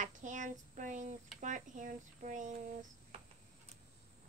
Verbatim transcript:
Back handsprings, front handsprings,